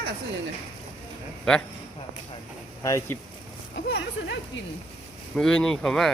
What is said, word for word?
ซื้อเนี่ยไปถ่ายคลิปเอาพวกมาซื้อแล้วกินมืออื่นนี่เขามา